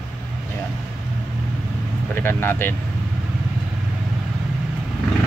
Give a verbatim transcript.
Ayan, balikan natin.